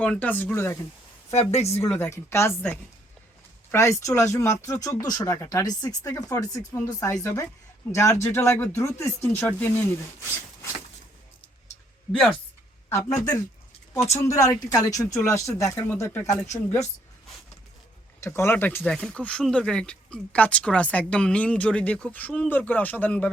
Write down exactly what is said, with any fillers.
কন্ট্রাস্টগুলো দেখেন, ফ্যাব্রিক্সগুলো দেখেন, কাজ দেখেন। প্রাইস চলে আসবে মাত্র চোদ্দোশো টাকা। থার্টি সিক্স থেকে ফর্টি সিক্স পর্যন্ত সাইজ হবে, যার যেটা লাগবে দ্রুত স্ক্রিনশট দিয়ে নিয়ে নেবেন। ভিউয়ার্স আপনাদের পছন্দের আরেকটি কালেকশন চলে আসছে, দেখার মতো একটা কালেকশন। ভিউয়ার্স এটা কলারটা একটু দেখেন, খুব সুন্দর করে কাজ করা আছে, একদম নিম জড়ি দিয়ে খুব সুন্দর করে অসাধারণভাবে